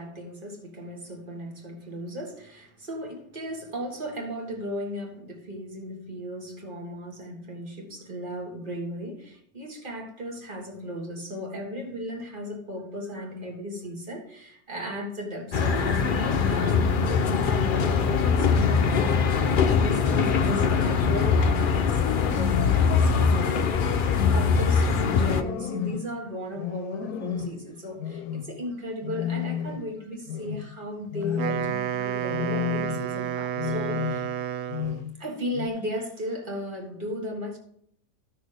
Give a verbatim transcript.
things is become a supernatural flows. So it is also about the growing up, the facing the fears, traumas, and friendships, love, bravery. Each character has a closure. So every villain has a purpose, and every season adds a depth. So as we continue to explore the characters and every series, growth is the story. Artists, Joel, see, these are gone up over the four seasons. So it's incredible, and I can't wait to see how they continue to develop in season five. So I feel like they are still uh, do the much